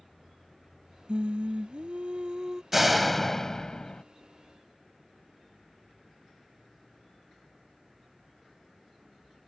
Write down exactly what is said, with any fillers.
(no speech)